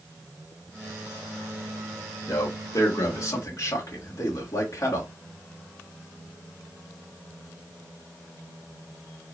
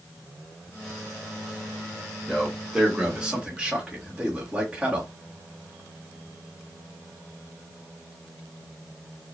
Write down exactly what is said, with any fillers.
No, their grub is something shocking. They live like cattle.